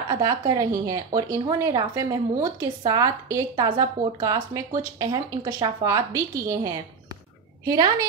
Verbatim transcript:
अदा कर रही हैं और इन्होंने राफे महमूद के साथ एक ताज़ा पॉडकास्ट में कुछ अहम इंकशाफात भी किए हैं। हिरा ने